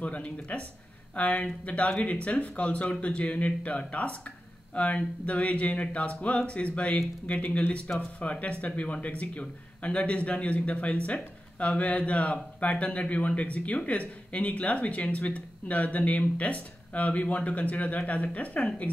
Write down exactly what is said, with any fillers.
before running the test. And the target itself calls out to JUnit uh, task. And the way JUnit task works is by getting a list of uh, tests that we want to execute. And that is done using the file set, uh, where the pattern that we want to execute is any class which ends with the, the name test. Uh, we want to consider that as a test and execute.